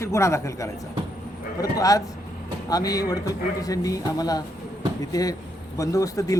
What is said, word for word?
गुन्हा दाखल करायचा. परंतु आज आम्ही वडखल पोलीस स्टेशननी आम्हाला इथे बंदोबस्त दिला.